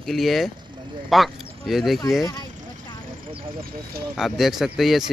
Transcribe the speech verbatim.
के लिए ये देखिए आप देख सकते हैं ये